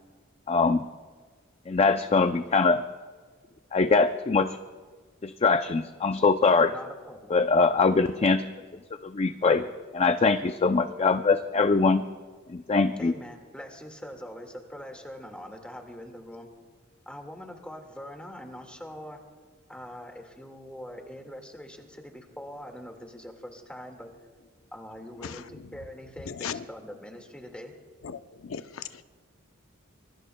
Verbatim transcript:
Um, and that's going to be kind of, I got too much distractions. I'm so sorry, but uh, I'll get a chance to listen to the replay. And I thank you so much. God bless everyone, and thank you. Amen. Bless you, sir. It's always a pleasure and an honor to have you in the room. Uh, woman of God, Verna, I'm not sure uh, if you were in Restoration City before. I don't know if this is your first time, but uh, you willing to share anything based on the ministry today?